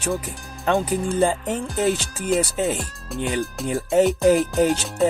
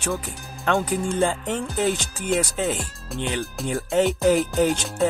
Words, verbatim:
choque, aunque ni la N H T S A ni el, ni el A A H